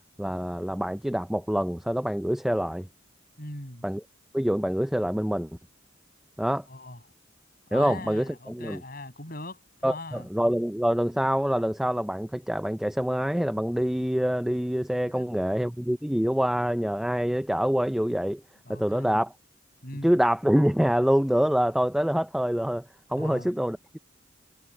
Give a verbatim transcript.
là là bạn chỉ đạp một lần, sau đó bạn gửi xe lại. Ừ. Bạn ví dụ bạn gửi xe lại bên mình đó, Ồ. hiểu không? Bạn gửi xe À, lại ok, bên mình à cũng được. rồi, À, rồi lần rồi lần sau là lần sau là bạn phải chạy bạn chạy xe máy, hay là bạn đi ờ, đi xe công nghệ, hay đi cái gì đó qua nhờ ai đó chở qua, ví dụ vậy, là từ ok. đó đạp. Ừ. Chứ đạp từ nhà luôn nữa là thôi tới là hết hơi, là không có hơi sức đâu.